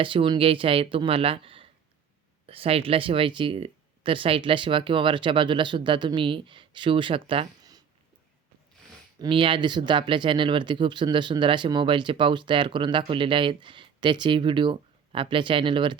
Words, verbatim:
शिवून घ्यायची आहे तुम्हाला साईडला शिवायची तर साईडला शिवा किंवा वरच्या बाजूला सुद्धा तुम्ही शिवू शकता. मी याआधीसुद्धा आपल्या चॅनलवरती खूप सुंदर सुंदर असे मोबाईलचे पाऊच तयार करून दाखवलेले आहेत. त्याचे व्हिडिओ आपल्या चॅनलवरती